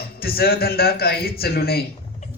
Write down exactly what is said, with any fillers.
तिचा धंदा काहीच चालू नाही.